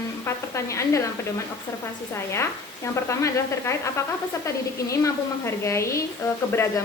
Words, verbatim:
empat pertanyaan dalam pedoman observasi saya. Yang pertama adalah terkait apakah peserta didik ini mampu menghargai e, keberagaman